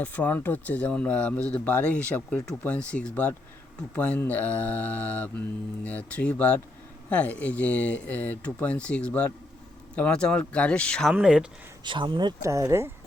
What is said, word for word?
front হচ্ছে যেমন আমরা যদি বারে হিসাব করি টু পয়েন্ট সিক্স বার, টু পয়েন্ট থ্রি বার, হ্যাঁ এই যে টু পয়েন্ট সিক্স বার, যেমন হচ্ছে আমার গাড়ির সামনের সামনের টায়ারে